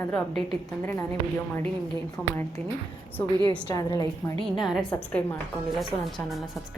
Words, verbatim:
ಏನಾದರೂ ಅಪ್ಡೇಟ್ ಇತ್ತಂದರೆ ನಾನೇ ವಿಡಿಯೋ ಮಾಡಿ ನಿಮಗೆ ಇನ್ಫಾರ್ಮ್ ಮಾಡ್ತೀನಿ. ಸೊ ವಿಡಿಯೋ ಇಷ್ಟ ಆದರೆ ಲೈಕ್ ಮಾಡಿ. ಇನ್ನೂ ಯಾರ್ಯಾರು ಸಬ್ಸ್ಕ್ರೈಬ್ ಮಾಡ್ಕೊಂಡಿಲ್ಲ ಸೊ ನನ್ನ ಚಾನಲ್ನ ಸಬ್ಸ್ಕ್ರೈಬ್